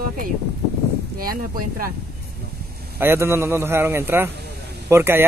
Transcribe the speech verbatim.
Todo aquello. Y allá no se puede entrar. Allá donde no nos dejaron entrar. Porque allá